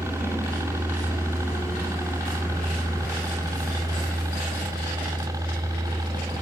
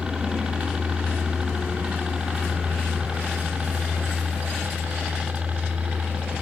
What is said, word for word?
(no speech)